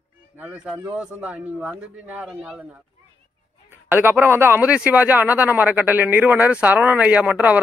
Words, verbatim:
நல்ல சந்தோஷம் தான். நீங்க வந்துட்டு நேரம் நல்ல நேரம். அதுக்கப்புறம் வந்து அமுதி சிவாஜி அன்னதான மரக்கட்டளை நிறுவனர் சரவணன் ஐயா மற்றும் அவர்